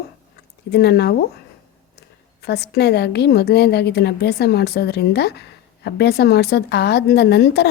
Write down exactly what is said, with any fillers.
ಇದನ್ನು ನಾವು ಫಸ್ಟ್ನೇದಾಗಿ ಮೊದಲನೇದಾಗಿ ಇದನ್ನು ಅಭ್ಯಾಸ ಮಾಡಿಸೋದ್ರಿಂದ ಅಭ್ಯಾಸ ಮಾಡಿಸೋದು ಆದ ನಂತರ